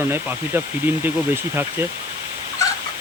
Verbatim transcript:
কারণে পাখিটা ফিড ইনটেকও বেশি থাকছে।